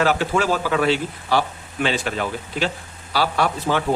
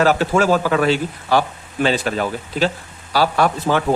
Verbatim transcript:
अगर आपके थोड़े बहुत पकड़ रहेगी आप मैनेज कर जाओगे। ठीक है, आप आप स्मार्ट हो।